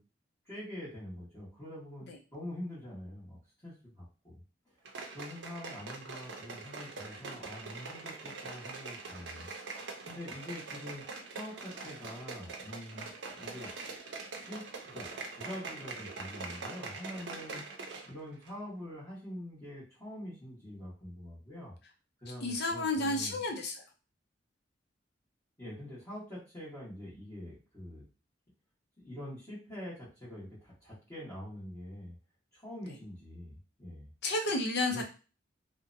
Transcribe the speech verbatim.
쬐게 되는 거죠. 그러다 보면 네. 너무 힘들잖아요. 막 스트레스를 받고. 그런 생각을 안 한다 그런 생각이 들어서 '아 너무 힘들겠다.'는 생각이 들어요. 근데 이게 지금 사업 자체가 음 이게 실 그러니까 두 가지가 좀 궁금한데요. 하나는 이런 사업을 하신 게 처음이신지가 궁금하고요. 이 그다음에 두 사업을 한 지 한 십 번째는 년 됐어요. 예 근데 사업 자체가 인제 이게 그 이런 실패 자체가 이렇게 다 잦게 나오는 게 네. 처음이신지 예. 최근 일 년 사 그